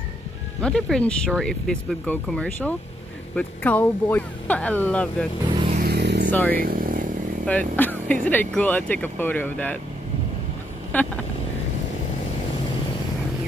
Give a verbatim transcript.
Not even sure if this would go commercial, but cowboy, I love that. Sorry, but isn't it cool? I'll take a photo of that.